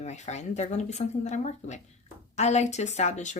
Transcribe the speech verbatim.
my friend, they're going to be something that I'm working with. I like to establish